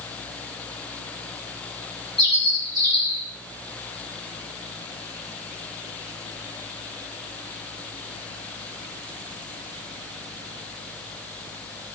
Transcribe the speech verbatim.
(no speech)